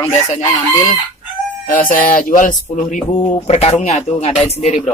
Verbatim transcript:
biasanya ngambil uh, saya jual sepuluh ribu per karungnya tuh, ngadain sendiri bro.